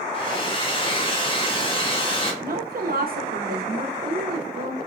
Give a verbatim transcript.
Not philosopher is more clearly